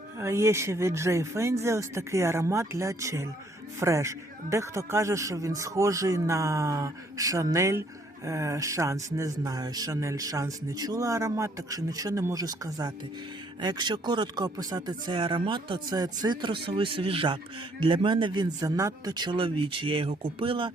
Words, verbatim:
Є ще від Джей Фензі ось такий аромат Ля Чель Фреш. Дехто каже, що він схожий на Шанель Шанс. Не знаю, Шанель Шанс не чула аромат, так що нічого не можу сказати. Якщо коротко описати цей аромат, то це цитрусовий свіжак. Для мене він занадто чоловічий. Я його купила